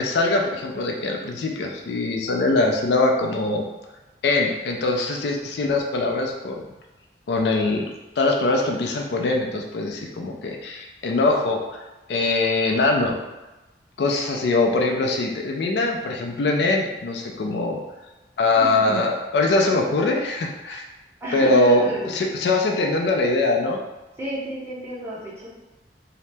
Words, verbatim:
salga, por ejemplo, de que al principio, si sale la sílaba como en, entonces tienes que decir las palabras con, con el, todas las palabras que empiezan con en, entonces puedes decir como que enojo, eh, enano, cosas así, o por ejemplo, si termina, por ejemplo, en en, no sé, como, uh, ahorita se me ocurre, pero se, se vas entendiendo la idea, ¿no? Sí, sí, sí, entiendo, de hecho.